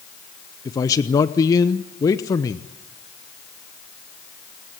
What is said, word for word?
If I should not be in, wait for me.